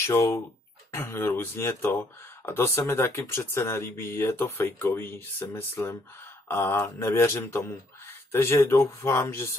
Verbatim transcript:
píšou různě to. A to se mi taky přece nelíbí, je to fejkový, si myslím, a nevěřím tomu. Takže doufám, že se